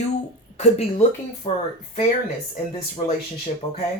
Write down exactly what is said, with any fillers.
You could be looking for fairness in this relationship, okay?